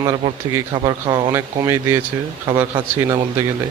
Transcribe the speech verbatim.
রান্নার পর থেকে খাবার খাওয়া অনেক কমিয়ে দিয়েছে, খাবার খাচ্ছি না বলতে গেলে।